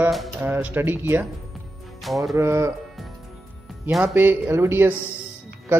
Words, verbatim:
study किया और यहाँ पे एल वी डी एस का